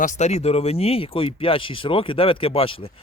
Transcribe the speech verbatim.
На старій деревині, якої п'ять-шість років, де ви таке бачили?